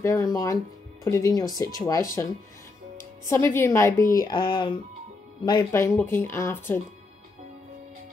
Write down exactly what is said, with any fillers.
bear in mind, put it in your situation. Some of you may be, um, may have been looking after